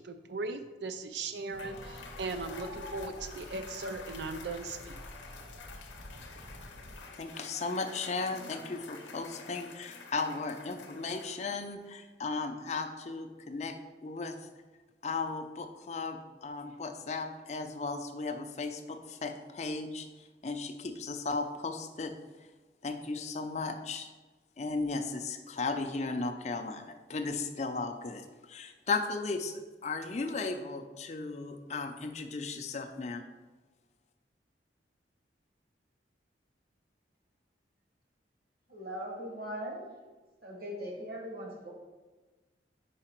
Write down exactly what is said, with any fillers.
Keep it brief. This is Sharon, and I'm looking forward to the excerpt, and I'm done speaking. Thank you so much, Sharon. Thank you for posting our information, um, how to connect with our book club um, WhatsApp, as well as we have a Facebook page, and she keeps us all posted. Thank you so much. And yes, it's cloudy here in North Carolina, but it's still all good. Doctor Lisa, are you able to um, introduce yourself now? Hello, everyone. So good to hear everyone's voice.